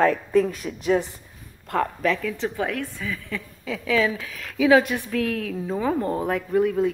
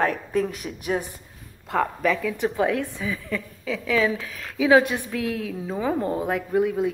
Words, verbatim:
like things should just pop back into place and, you know, just be normal, like really, really